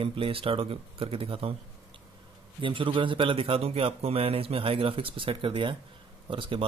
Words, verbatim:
Game play start हो करके दिखाता हूँ। गेम शुरू करने से पहले दिखा दूँ कि आपको मैंने इसमें हाई ग्राफिक्स पे सेट कर दिया है और उसके बाद